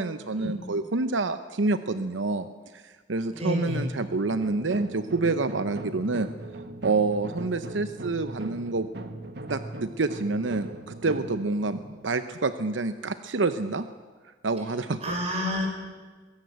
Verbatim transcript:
처음에는 저는 거의 혼자 팀이었거든요. 그래서 처음에는 네네. 잘 몰랐는데 이제 후배가 말하기로는 어 선배 스트레스 받는 거 딱 느껴지면은 그때부터 뭔가 말투가 굉장히 까칠해진다? 라고 하더라고요. 아.